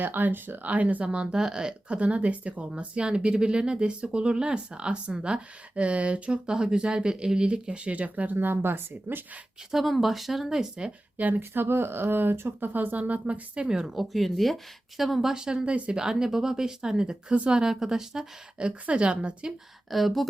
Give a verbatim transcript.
Aynı, aynı zamanda kadına destek olması. Yani birbirlerine destek olurlarsa aslında çok daha güzel bir evlilik yaşayacaklarından bahsetmiş. Kitabın başlarında ise, yani kitabı çok da fazla anlatmak istemiyorum okuyun diye. Kitabın başlarında ise bir anne baba, beş tane de kız var arkadaşlar. Kısaca anlatayım. Bu